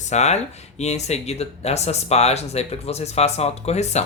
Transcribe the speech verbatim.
e em seguida essas páginas aí para que vocês façam autocorreção.